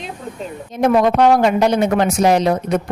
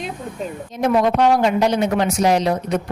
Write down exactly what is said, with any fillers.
എന്റെ മുഖഭാവം കണ്ടാലും നിങ്ങൾക്ക് മനസ്സിലായല്ലോ ഇത്